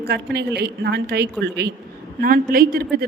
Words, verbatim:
கற்பனைகளை நான் கை கொள்வேன். நான் பிழைத்திருப்பதற்கு